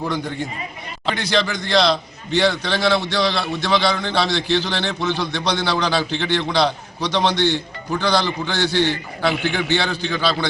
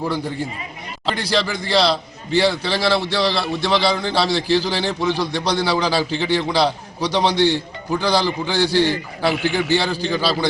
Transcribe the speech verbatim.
పోవడం జరిగింది. ఆర్టీసీ అభ్యర్థిగా బీఆర్ తెలంగాణ ఉద్యమ ఉద్యమకారుని నా మీద కేసులైనా పోలీసులు దెబ్బలు తిన్నా కూడా నాకు టికెట్ ఇవ్వకుండా కొంతమంది కుట్రదారులు కుట్ర చేసి నాకు టికెట్ బీఆర్ఎస్ టికెట్ రాకుండా